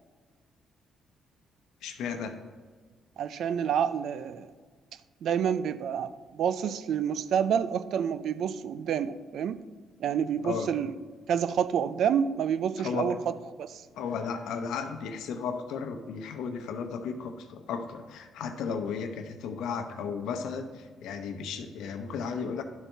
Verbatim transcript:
اشمعنى؟ عشان العقل دايما بيبقى باصص للمستقبل اكتر ما بيبص قدامه، فاهم؟ يعني بيبص اه كذا خطوة قدام، ما بيبصش هو لأول خطوة بس. هو لا، العقل بيحسبها اكتر وبيحاول يخليها دقيقة اكتر اكتر، حتى لو هي كانت هتوجعك او مثلا، يعني مش يعني ممكن العقل يقول لك